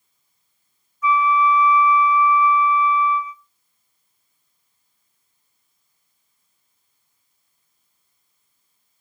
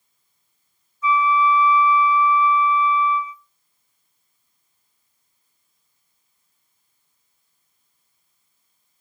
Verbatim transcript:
(no speech)